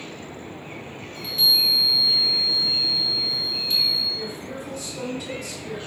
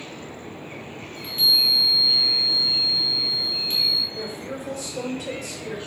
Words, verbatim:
Your fearful stone-tipped spirit